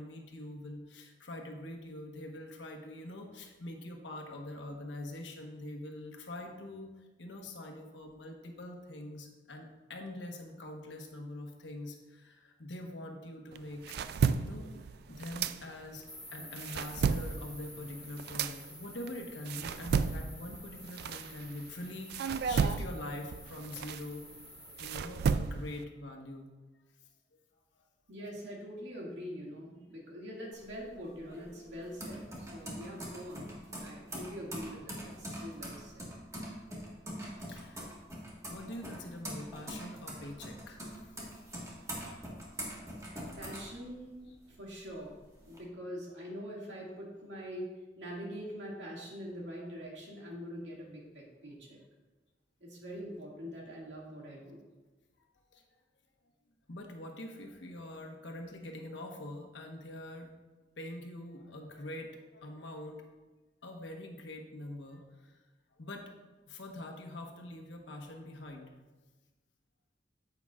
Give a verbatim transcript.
meet you, will try to greet you, they will try to, you know, make you part of their organization, they will try to, you know, sign you for multiple things and endless and countless number of things. They want you to make, you know, them as an ambassador of their particular product, whatever it can be, and that one particular thing can literally shift Umbrella. your life from zero to, you know, a great value. Yes, I totally agree, you know, because yeah, that's well put, you know, that's well said. So yeah, go on. I fully agree with that. That's so well said. What do you consider more passion or paycheck? Passion for sure, because I know if I put my navigate my passion in the right direction, I'm going to get a big pay- paycheck. It's very important that I love what I do. But what if if you are currently getting an offer and they are paying you a great amount, a very great number, but for that you have to leave your passion behind.